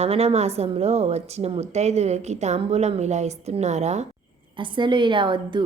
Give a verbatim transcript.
శ్రావణ మాసంలో వచ్చిన ముత్తైదువులకి తాంబూలం ఇలా ఇస్తున్నారా? అస్సలు ఇలా వద్దు.